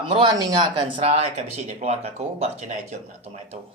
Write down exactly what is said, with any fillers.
Meruan ningakan serai kabisi dikeluarkan ko ba cenai jom na tomato.